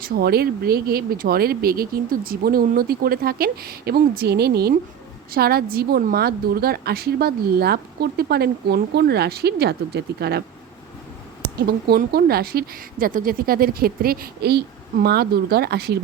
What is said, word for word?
ঝড়ের বেগে ঝড়ের বেগে কিন্তু জীবনে উন্নতি করে থাকেন এবং জেনে নিন সারা জীবন মা দুর্গার আশীর্বাদ লাভ করতে পারেন কোন কোন রাশির জাতক জাতিকারা এবং কোন কোন রাশির জাতক জাতিকাদের ক্ষেত্রে এই মা দুর্গার আশীর্বাদ